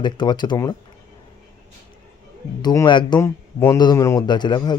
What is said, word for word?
দেখতে পাচ্ছ তোমরা। ধুম একদম বন্ধ ধুমের মধ্যে আছে, দেখো।